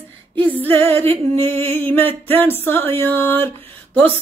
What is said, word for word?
izlerini nimetten sayar. Dost